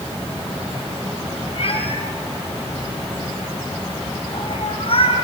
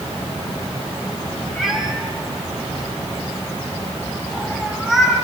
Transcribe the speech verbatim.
(no speech)